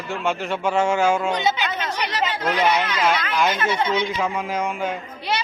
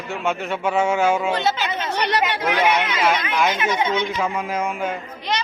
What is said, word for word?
మధ్య సుబ్బారావు గారు ఎవరు? ఆయనకి స్కూల్ కి సంబంధం ఏముంది?